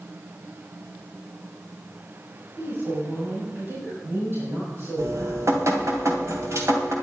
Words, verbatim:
Please hold on, I didn't mean to knock so loud.